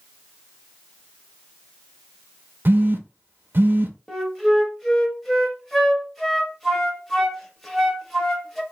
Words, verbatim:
(no speech)